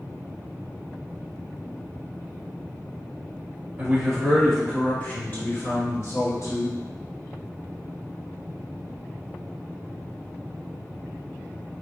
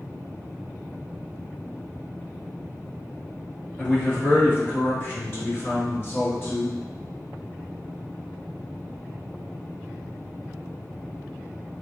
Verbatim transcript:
And we have heard of the corruption to be found in solitude.